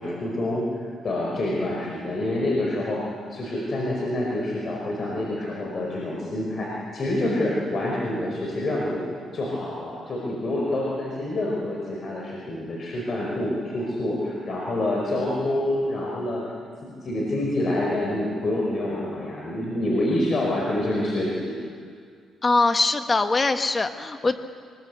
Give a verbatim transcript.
初中的这一段时间，因为那个时候就是站在现在这个视角回想那个时候的这种心态，其实就是完成你的学习任务就好了，就你不用都担心任何其他的事情，你的吃饭、住住宿，然后了交通，然后了这个经济来源，你不用没有任何压力，你你唯一需要完成的就是学习。哦，是的，我也是，我